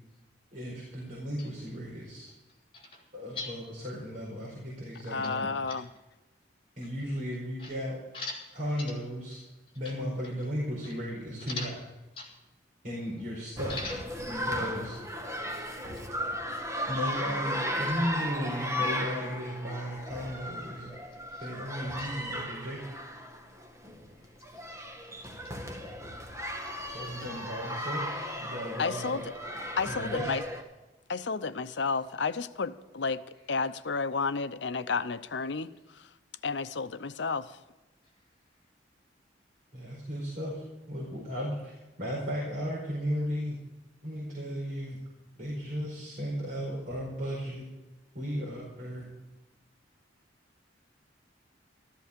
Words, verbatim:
if the delinquency rate is above a certain level. I forget the exact number. Oh. And usually if you got condos, that motherfucking delinquency rate is too high. And you're stuck because nobody, usually nobody is buying condos. They're buying condos for jail. I sold it. I sold it my. I sold it myself. I just put like ads where I wanted, and I got an attorney, and I sold it myself. Yeah, that's good stuff. Look, I, matter of fact, our community, let me tell you, they just sent out our budget. We are